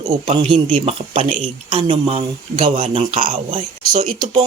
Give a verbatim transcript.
upang hindi makapanaig anumang gawa ng kaaway. So ito pong